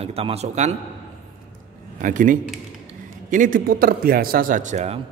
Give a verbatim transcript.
Nah, kita masukkan. Nah, gini. Ini diputar biasa saja.